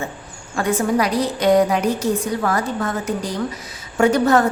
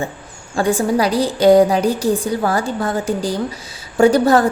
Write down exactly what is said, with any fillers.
അതേസമയം നടി നടി കേസിൽ വാദിഭാഗത്തിൻ്റെയും പ്രതിഭാഗ